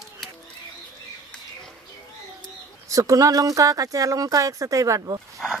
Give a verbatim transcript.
শুকনো লঙ্কা কাঁচা লঙ্কা একসাথে বাটবো।